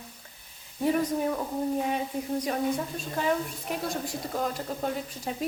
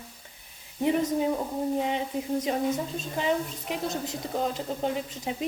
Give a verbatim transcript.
nie rozumiem ogólnie tych ludzi, oni zawsze szukają wszystkiego, żeby się tylko czegokolwiek przyczepić.